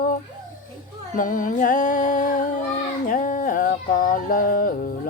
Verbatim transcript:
mong nhớ nhớ có lỡ